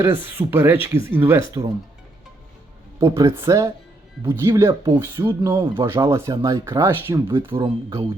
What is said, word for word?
через суперечки з інвестором. Попри це, будівля повсюдно вважалася найкращим витвором Гауді.